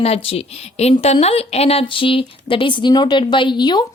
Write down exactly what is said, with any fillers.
energy. Internal energy, that is denoted by U.